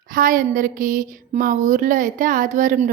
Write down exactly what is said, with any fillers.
Hi అందరికీ. మా ఊర్లో అయితే ఆదివారం